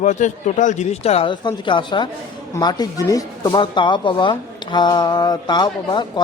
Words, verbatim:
বলছে টোটাল জিনিসটা রাজস্থান থেকে আসা মাটির জিনিস, তোমার তাও পাবা তাও পাবা